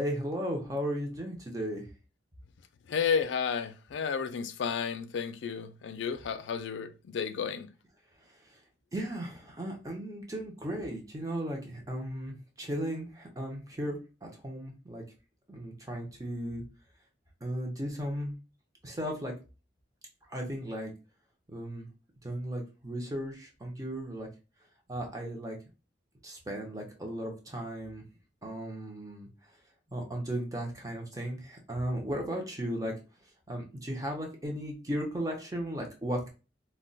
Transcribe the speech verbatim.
Hey, hello, how are you doing today? Hey, hi. Yeah, everything's fine, thank you. And you? How, how's your day going? Yeah, uh, I'm doing great. You know, like I'm chilling um here at home, like I'm trying to uh, do some stuff. Like I think like um doing like research on gear. Like uh, I like spend like a lot of time um on on doing that kind of thing. Um, what about you? Like, um, do you have like any gear collection? Like, what